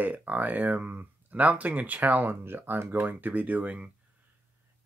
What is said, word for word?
I am announcing a challenge I'm going to be doing